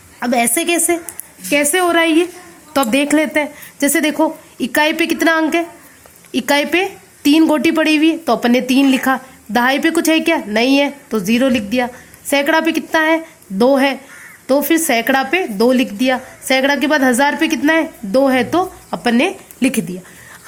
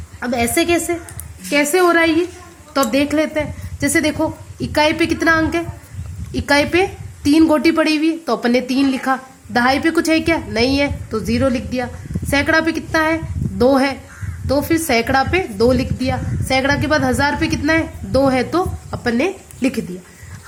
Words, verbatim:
अब ऐसे कैसे कैसे हो रहा है ये, तो अब देख लेते हैं। जैसे देखो इकाई पे कितना अंक है, इकाई पे तीन गोटी पड़ी हुई, तो अपन ने तीन लिखा। दहाई पे कुछ है क्या, नहीं है, तो जीरो लिख दिया। सैकड़ा पे कितना है, दो है, तो फिर सैकड़ा पे दो लिख दिया। सैकड़ा के बाद हजार पे कितना है, दो है, तो अपन ने लिख दिया।